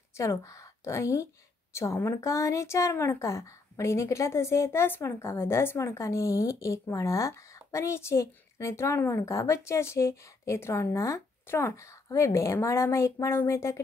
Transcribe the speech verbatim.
ચલો તો અહીં છ મણકા અને ચાર મણકા મળીને કેટલા થશે? દસ મણકા. હવે દસ મણકાને અહીં એક માળા બની છે અને ત્રણ મણકા બચ્યા છે, તે ત્રણના ત્રણ. હવે બે માળામાં એક માળા ઉમેરતા